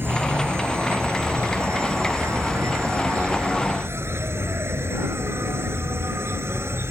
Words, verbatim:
(no speech)